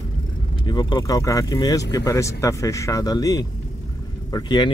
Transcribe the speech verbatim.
E vou colocar o carro aqui mesmo, porque parece que tá fechado ali. Porque é